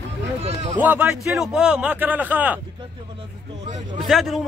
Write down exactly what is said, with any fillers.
הוא הבית שלו פה, מה קרה לך? בסדר, הוא